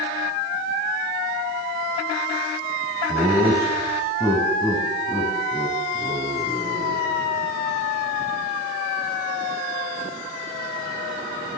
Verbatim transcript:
(no speech)